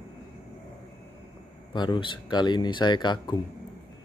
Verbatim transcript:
Baru sekali ini saya kagum.